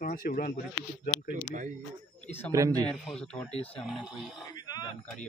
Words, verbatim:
कहाँ से उड़ान भरी थी, कुछ जानकारी मिली? इस संबंध में एयरफोर्स अथॉरिटीज से हमने कोई जानकारी